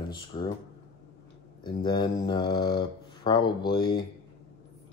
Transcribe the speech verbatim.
screw. And then uh, probably